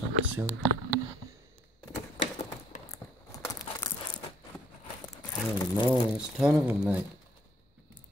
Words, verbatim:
I'm assuming. Holy moly, there's a ton of them, mate.